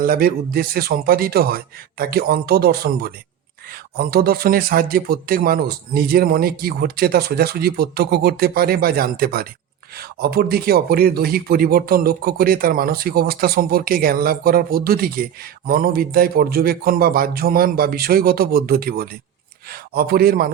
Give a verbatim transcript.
লাভের উদ্দেশ্যে সম্পাদিত হয় তাকে অন্তর্দর্শন বলে। অন্তর্দর্শনের সাহায্যে প্রত্যেক মানুষ নিজের মনে কি ঘটছে তা সোজাসুজি প্রত্যক্ষ করতে পারে বা জানতে পারে। অপরদিকে অপরের দৈহিক পরিবর্তন লক্ষ্য করে তার মানসিক অবস্থা সম্পর্কে জ্ঞান লাভ করার পদ্ধতিকে মনোবিদ্যায় পর্যবেক্ষণ বা বাহ্যমান বা বিষয়গত পদ্ধতি বলে। অপরের